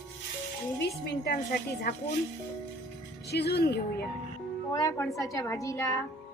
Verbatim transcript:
आणि वीस मिनिटांसाठी झाकून शिजवून घेऊया. कोवळ्या फणसाच्या भाजीला